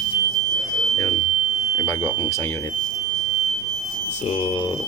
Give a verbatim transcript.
Ayun, may bago akong isang unit. So